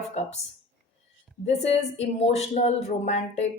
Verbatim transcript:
of Cups. This is emotional, romantic,